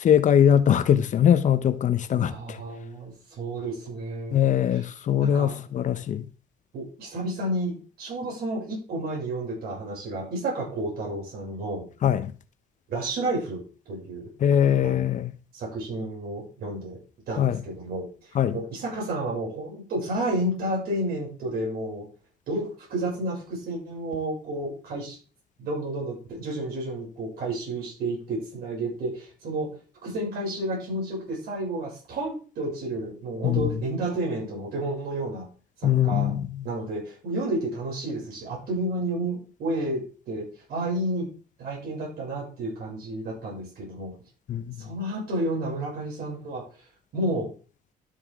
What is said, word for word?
正解だったわけですよね、その直感に従って。ああ、そうですね。えーそれは素なんか、晴らしい。お久々に、ちょうどその一個前に読んでた話が、伊坂幸太郎さんのはい。ラッシュライフというあのえ作品を読んでいたーはい。んですけども、はい。もう伊坂さんはもう本当ザ・エンターテインメントでもうど複雑な伏線をこう回しどんどんどんどん徐々に徐々にこう回収していってつなげて、その伏線回収が気持ちよくて最後がストンって落ちる、もう本当エうん。ンターテインメントのお手本のようなう作家ん。なので読んでいて楽しいですし、あっという間に読み終えて、ああいい体験だったなっていう感じだったんですけれども、うん。その後読んだ村上さんのはも